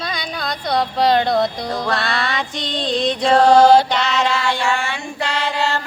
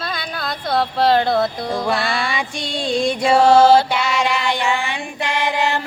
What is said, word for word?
માનો ચોપડો તું વાંચી જો તારા અંતર